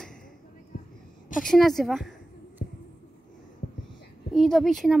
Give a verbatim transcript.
Jak się nazywa? I dobicie na